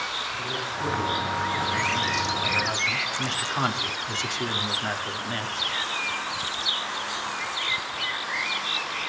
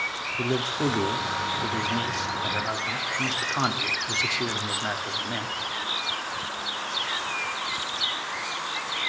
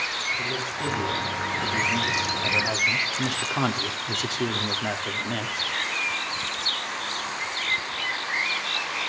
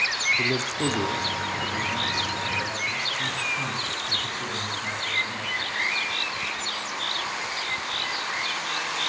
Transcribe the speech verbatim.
He lived everywhere, producing, had her husband, Mister Condrey, who succeeded him as Master of the Mint,